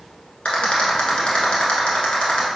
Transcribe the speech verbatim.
(no speech)